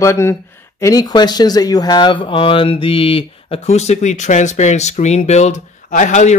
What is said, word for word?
button. Any questions that you have on the acoustically transparent screen build, I highly